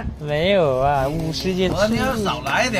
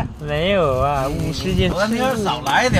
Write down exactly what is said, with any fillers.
没有啊，五十就吃不少来一点。